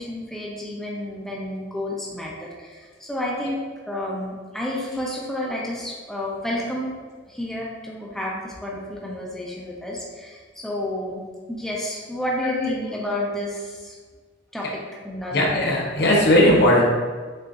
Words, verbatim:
fades even when goals matter. So I think um, I first of all I just uh, welcome here to have this wonderful conversation with us. So yes, what do you think about this topic, Yeah, Naga? yeah, yeah, it's very important.